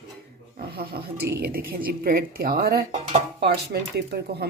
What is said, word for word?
हाँ हाँ हाँ जी, ये देखें जी ब्रेड तैयार है। पार्चमेंट पेपर को हम